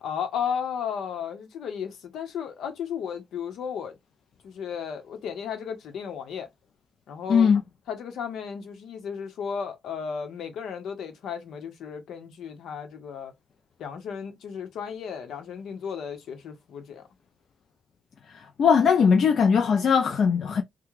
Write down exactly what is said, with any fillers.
哦哦，是这个意思。但是啊，就是我，比如说我，就是我点进它这个指定的网页，然后嗯它这个上面就是意思是说，呃，每个人都得穿什么，就是根据他这个量身，就是专业量身定做的学士服这样。哇，那你们这个感觉好像很很